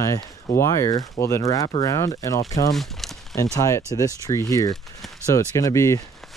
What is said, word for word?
My wire will then wrap around and I'll come and tie it to this tree here. So it's going to be